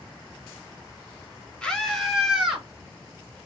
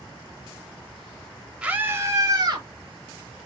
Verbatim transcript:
Ah!